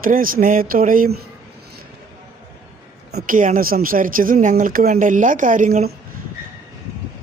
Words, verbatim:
ഇത്രയും സ്നേഹത്തോടെയും ഒക്കെയാണ് സംസാരിച്ചതും ഞങ്ങൾക്ക് വേണ്ട എല്ലാ കാര്യങ്ങളും